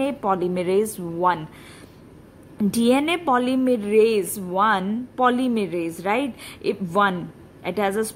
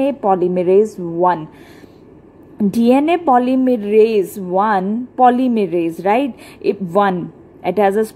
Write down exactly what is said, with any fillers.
polymerase one. D N A polymerase one, polymerase, right? It one. It has a